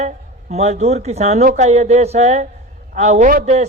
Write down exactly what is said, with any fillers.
मजदूर किसानों का ये देश है। वो देश